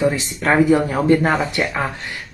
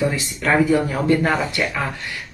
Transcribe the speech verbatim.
ktorý si pravidelne objednávate a